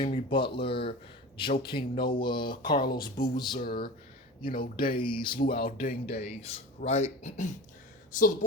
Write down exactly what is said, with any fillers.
Jimmy Butler, Joakim Noah, Carlos Boozer, you know, days, Luol Deng days, right? So the